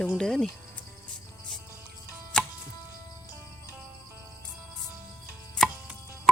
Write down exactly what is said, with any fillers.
ลงเด้อนี่